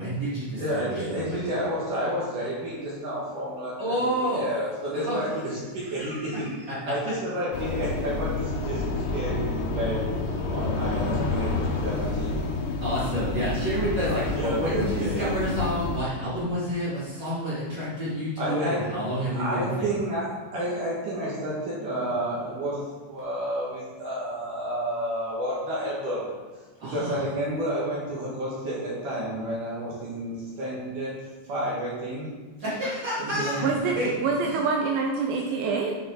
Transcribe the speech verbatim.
When did you decide? Yeah, actually, I was I was driving just now from London. Oh, yeah, so that's why I couldn't speak anything. I just arrived here and my wife is just here and uh, I Awesome. Yeah, share with us, like, yeah, when did you yeah, discover the song? What album was it? What song that attracted you to I, it? And how long have you been I listening? think I, I I think I started uh was uh, with uh Warna album because I Oh, remember I went to her concert that time when I was in standard five, I think. If you remember. Was it Wait, was it the one in nineteen eighty-eight?